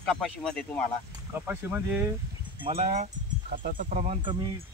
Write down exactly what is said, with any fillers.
कपाशीमध्ये तुम्हाला? कपाशीमध्ये मला खताचं प्रमाण कमी